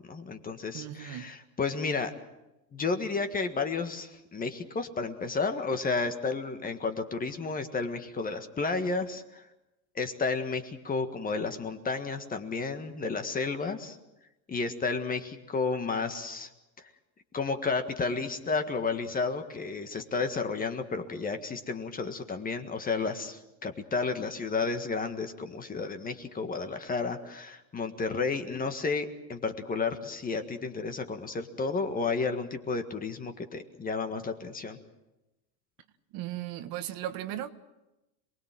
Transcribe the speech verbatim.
¿no? Entonces, Ujú. pues mira, yo diría que hay varios Méxicos para empezar. O sea, está el, en cuanto a turismo, está el México de las playas, está el México como de las montañas también, de las selvas, y está el México más como capitalista, globalizado, que se está desarrollando, pero que ya existe mucho de eso también. O sea, las capitales, las ciudades grandes como Ciudad de México, Guadalajara, Monterrey. No sé en particular si a ti te interesa conocer todo o hay algún tipo de turismo que te llama más la atención. Mm, pues lo primero.